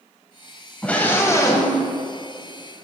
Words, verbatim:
(no speech)